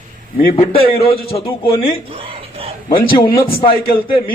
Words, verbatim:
మీ బిడ్డ ఈ రోజు చదువుకొని మంచి ఉన్నత స్థాయికి వెళ్తే